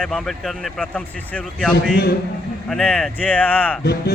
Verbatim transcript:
સાહેબ આંબેડકરને પ્રથમ શિષ્યવૃત્તિ આપી અને જે આ